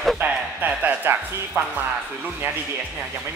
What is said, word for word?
แต่แต่แต่จากที่ฟังมาคือรุ่นนี้ ดี บี เอส เนี่ยยังไม่